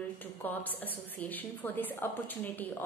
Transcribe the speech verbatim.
to Corps Association for this opportunity